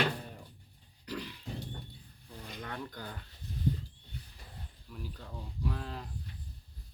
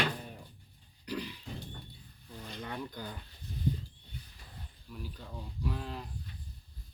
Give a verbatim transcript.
แล้วเพราะว่าร้านก็มันนี่ก็ออกมา